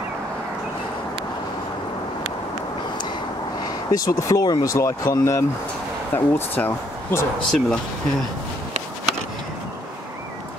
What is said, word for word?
This is what the flooring was like on um, that water tower. Was it? Similar, yeah.